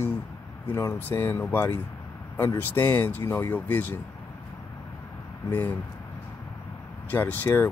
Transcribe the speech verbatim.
You know what I'm saying? Nobody understands, you know, your vision. And then try to share it